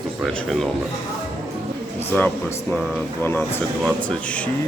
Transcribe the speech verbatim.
Перший номер. Запис на дванадцять двадцять шість.